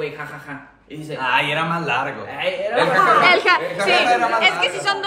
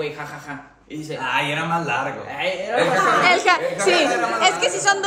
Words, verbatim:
Ja, ja, ja. Y dice, ay, era más largo. Ay, era el más largo. El ja, el ja, sí, era más es largo. Que si son